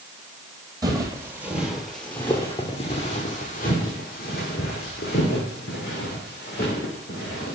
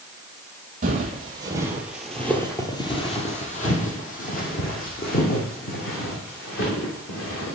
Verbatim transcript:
(no speech)